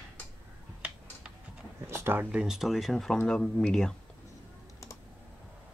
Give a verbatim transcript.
Start the installation from the media.